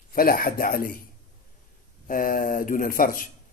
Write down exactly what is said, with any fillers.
فلا حد عليه دون الفرج.